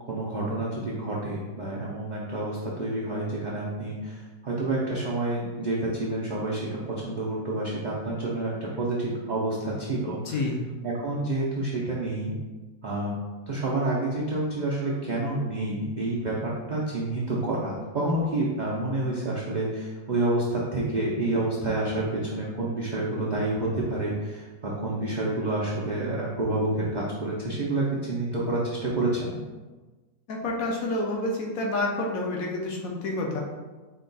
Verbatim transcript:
কোনো ঘটনা যদি ঘটে বা এমন একটা অবস্থা তৈরি হয় যেখানে আপনি হয়তোবা একটা সময় যেটা ছিলেন সবাই সেটা পছন্দ করত বা সেটা আপনার জন্য একটা পজিটিভ অবস্থা ছিল। জি। এখন যেহেতু সেটা নেই, আ তো সবার আগে যেটা উচিত আসলে কেন নেই এই ব্যাপারটা চিহ্নিত করা। কখনো কি আ মনে হইছে আসলে ওই অবস্থার থেকে এই অবস্থায় আসার পেছনে কোন বিষয়গুলো দায়ী হতে পারে বা কোন বিষয়গুলো আসলে আ প্রভাবকের কাজ করেছে সেগুলা কি চিহ্নিত করার চেষ্টা করেছেন? ব্যাপারটা আসলে ওভাবে চিন্তা না করলেও এটা কিন্তু সত্যি কথা।